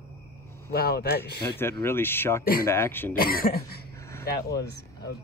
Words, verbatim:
Wow, that... that, that really shocked me into action, didn't it? That was... a